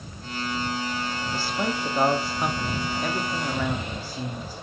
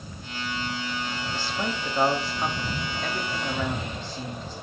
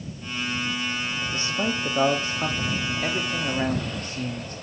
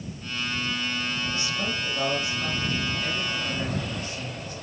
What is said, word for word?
Despite the dog's company, everything around him seemed